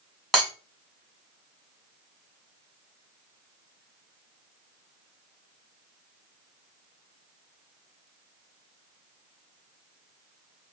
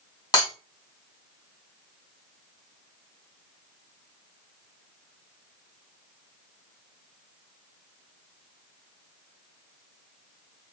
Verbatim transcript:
(no speech)